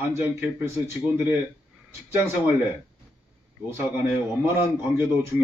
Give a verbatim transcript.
한정 케이피에스 직원들의 직장생활 내 노사 간의 원만한 관계도 중요합니다.